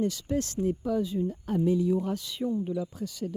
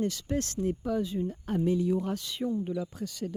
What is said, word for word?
Une espèce n'est pas une amélioration de la précédente.